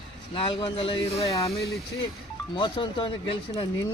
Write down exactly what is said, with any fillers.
నాలుగు వందల ఇరవై హామీలు ఇచ్చి మోసంతో గెలిచిన నిన్ను